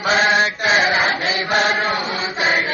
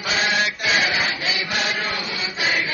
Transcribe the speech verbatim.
பக்தர் அனைவரும்